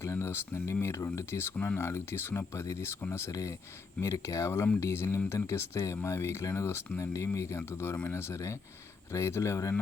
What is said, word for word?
లెక్కలు అనేది వస్తుందండి. మీరు రెండు తీసుకున్నా, నాలుగు తీసుకున్నా, పది తీసుకున్నా సరే మీరు కేవలం డీజిల్ నిమిత్తానికి ఇస్తే మా వెహికల్ అనేది వస్తుందండి మీకు ఎంత దూరమైనా సరే. రైతులు ఎవరైనా